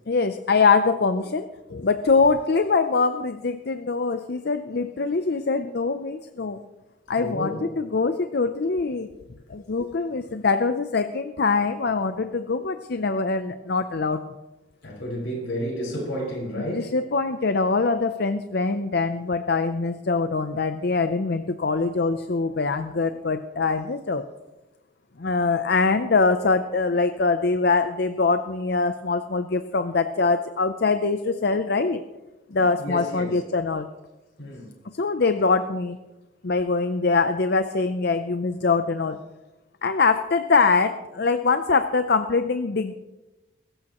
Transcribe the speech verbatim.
Yes, I asked the permission, but totally my mom rejected no. She said, literally, she said no means no. I wanted to go. She totally broke me. So that was the second time I wanted to go, but she never, not allowed me. Disappointed. All other friends went, and but I missed out on that day. I didn't went to college also by anger, but I missed out. Uh, and uh, so, uh, like uh, they were they brought me a small small gift from that church outside. They used to sell, right, the small small gifts and all. So they brought me by going there. They were saying, yeah, you missed out and all. And after that, like once after completing dig